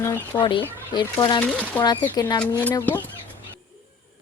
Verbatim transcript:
পরে এরপর আমি কড়া থেকে নামিয়ে নেব।